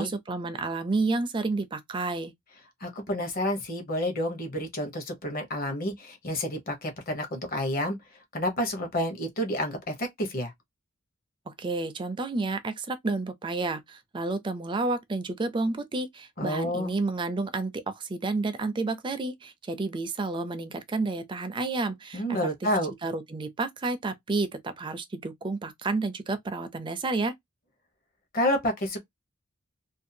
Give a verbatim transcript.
suplemen alami yang sering dipakai. Aku penasaran sih, boleh dong diberi contoh suplemen alami yang sering dipakai peternak untuk ayam? Kenapa suplemen itu dianggap efektif ya? Oke, contohnya ekstrak daun pepaya, lalu temulawak dan juga bawang putih. Bahan Oh, ini mengandung antioksidan dan antibakteri, jadi bisa loh meningkatkan daya tahan ayam. hmm, baru Efektif tahu. jika rutin dipakai, tapi tetap harus didukung pakan dan juga perawatan dasar ya. Kalau pakai